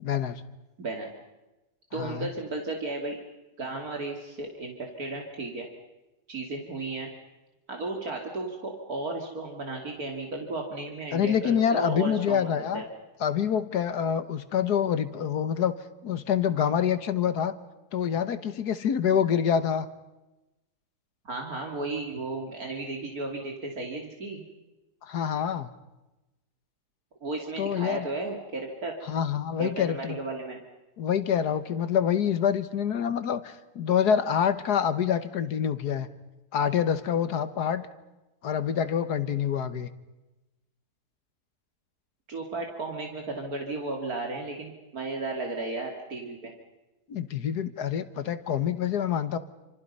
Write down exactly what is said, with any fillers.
Banner. Banner. तो उनका हाँ। सिंपल सा क्या है भाई, गामा रेस से इन्फेक्टेड है, ठीक है, चीजें हुई हैं। अगर वो चाहते तो उसको और स्ट्रॉन्ग बना के केमिकल को अपने में अरे इंजेक्ट कर लेकिन सकते यार हैं और अभी और मुझे स्ट्रॉन्ग याद बना आया, सकते हैं। अभी वो कै- अ, उसका जो रिप- वो मतलब उस टाइम जब गामा रिएक्शन हुआ था, तो याद है किसी के सिर पे वो गिर गया था। हाँ हाँ, वही वो एनिमी देखी जो अभी लेटेस्ट आई है जिसकी, हाँ हाँ। वो इसमें तो दिखाया यार, तो है कैरेक्टर, हाँ हाँ वही कैप्टन कैरेक्टर, अमेरिका वाले में। वही कह रहा हूँ कि मतलब वही इस बार इसने ना मतलब दो हज़ार आठ का अभी जाके कंटिन्यू किया है। आठ या दस का वो था पार्ट, और अभी जाके वो कंटिन्यू हुआ आगे। जो पार्ट कॉमिक में खत्म कर दिया वो अब ला रहे हैं, लेकिन मजेदार लग रहा है यार टीवी पे। टीवी पे, अरे पता है कॉमिक वैसे मैं मानता हूँ